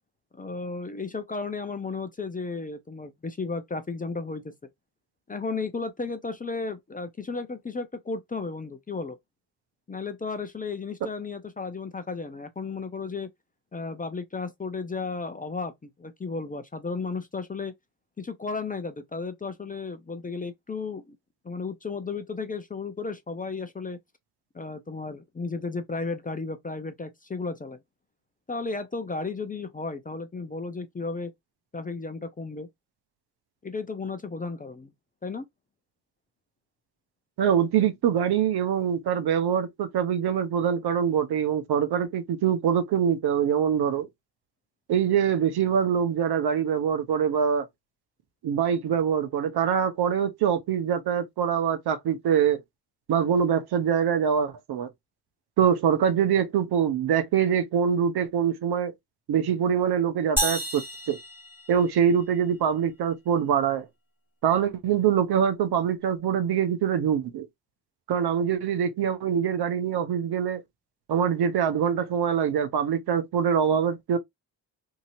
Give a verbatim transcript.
আহ, এইসব কারণে আমার মনে হচ্ছে যে তোমার বেশিরভাগ ট্রাফিক জ্যামটা হইতেছে। এখন এইগুলোর থেকে তো আসলে আহ, কিছু না একটা কিছু একটা করতে হবে বন্ধু, কি বলো? নাহলে তো আর আসলে এই জিনিসটা নিয়ে তো সারা জীবন থাকা যায় না। এখন মনে করো যে পাবলিক ট্রান্সপোর্টের যা অভাব, আহ, কি বলবো, আর সাধারণ মানুষ তো আসলে কিছু করার নাই তাদের তাদের তো আসলে বলতে গেলে একটু মানে উচ্চ মধ্যবিত্ত থেকে শুরু করে সবাই আসলে আহ, তোমার নিজেদের যে প্রাইভেট গাড়ি বা প্রাইভেট ট্যাক্সি সেগুলো চালায়। তাহলে এত গাড়ি যদি হয় তাহলে তুমি বলো যে কিভাবে ট্রাফিক জ্যামটা কমবে? এটাই তো মনে হচ্ছে প্রধান কারণ, তাই না? হ্যাঁ, অতিরিক্ত গাড়ি এবং তার ব্যবহার তো ট্রাফিক জ্যামের প্রধান কারণ বটে, এবং সরকারকে কিছু পদক্ষেপ নিতে হবে। যেমন ধরো, এই যে বেশিরভাগ লোক যারা গাড়ি ব্যবহার করে বা বাইক ব্যবহার করে, তারা করে হচ্ছে অফিস যাতায়াত করা বা চাকরিতে বা কোনো ব্যবসার জায়গায় যাওয়ার সময়। তো সরকার যদি একটু প- দেখে যে কোন রুটে কোন সময় বেশি পরিমাণে লোকে যাতায়াত করছে, এবং সেই রুটে যদি পাবলিক ট্রান্সপোর্ট বাড়ায়, তাহলে কিন্তু লোকে হয়তো পাবলিক ট্রান্সপোর্টের দিকে কিছুটা ঝুঁকবে। কারণ আমি যদি দেখি, আমি নিজের গাড়ি নিয়ে অফিস গেলে আমার যেতে আধ ঘন্টা সময় লাগছে, আর পাবলিক ট্রান্সপোর্টের অভাবের